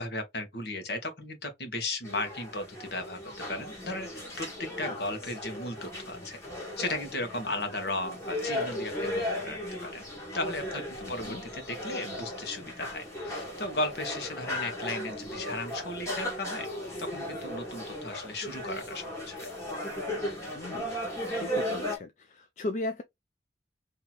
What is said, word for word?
ভাবে আপনার গুলিয়ে যায়, তখন কিন্তু আপনি বেশ মার্কিং পদ্ধতি ব্যবহার করতে পারেন। ধরেন প্রত্যেকটা গল্পের যে মূল তথ্য আছে, সেটা কিন্তু এরকম আলাদা রং বা চিহ্ন দিয়ে আপনি নোট করে রাখতে পারেন। তাহলে আপনার কিন্তু পরবর্তীতে দেখলে বুঝতে সুবিধা হয়। তো গল্পের শেষে ধরেন এক লাইনের যদি সারাংশ লিখে রাখা হয়, তখন কিন্তু নতুন তথ্য আসলে শুরু করাটা সহজ হয়। হুম, ঠিকই বলেছেন। ছবি আঁকা